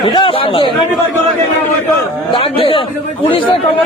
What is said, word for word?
পুলিশের